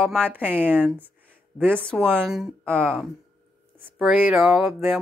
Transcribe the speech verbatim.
all my pans. This one um, sprayed all of them